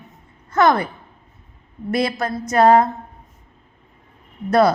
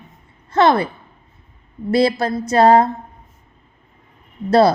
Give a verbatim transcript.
હવે બે પંચા દસ,